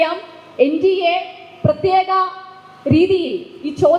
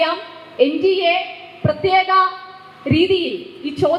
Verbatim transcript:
N D A പ്രത്യേക രീതിയിൽ ഈ ചോദ്യം